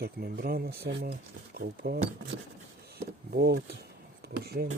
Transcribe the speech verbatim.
Так, мембрана сама, ковпак, болт, пружина.